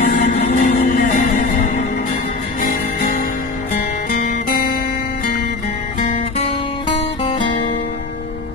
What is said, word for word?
(no speech)